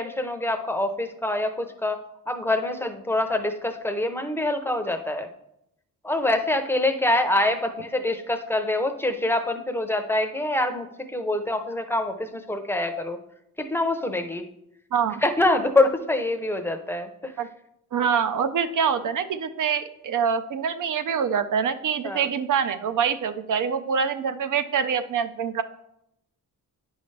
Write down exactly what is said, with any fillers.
Tension हो गया आपका ऑफिस का या कुछ का, आप घर में सा- थोड़ा सा डिस्कस कर लिए, मन भी हल्का हो जाता है। और वैसे अकेले क्या है, आए पत्नी से डिस्कस कर रहे हो, चिड़चिड़ापन फिर हो जाता है कि "ए यार मुझसे क्यों बोलते हैं, ऑफिस का काम ऑफिस में छोड़ के आया करो"। कितना वो सुनेगी। हाँ। है ना, थोड़ा सा ये भी हो जाता है। बट हाँ, और फिर क्या होता है ना कि जैसे सिंगल में ये भी हो जाता है ना कि जैसे एक हाँ इंसान है, वो वाइफ है बेचारी, वो पूरा दिन घर पे वेट कर रही है अपने हस्बैंड का।